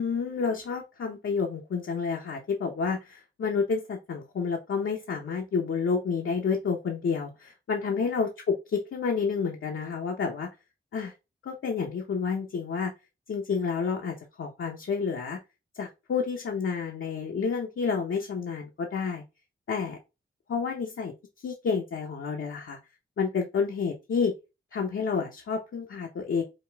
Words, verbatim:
อืมเราชอบคำประโยคของคุณจังเลยอะค่ะที่บอกว่ามนุษย์เป็นสัตว์สังคมแล้วก็ไม่สามารถอยู่บนโลกนี้ได้ด้วยตัวคนเดียวมันทำให้เราฉุกคิดขึ้นมานิดหนึ่งเหมือนกันนะคะว่าแบบว่าอาก็เป็นอย่างที่คุณว่าจริงๆว่าจริงๆแล้วเราอาจจะขอความช่วยเหลือจากผู้ที่ชำนาญในเรื่องที่เราไม่ชำนาญก็ได้แต่เพราะว่านิสัยที่ขี้เกรงใจของเราเนี่ยแหละค่ะมันเป็นต้นเหตุที่ทำให้เราอะชอบพึ่งพาตัวเอง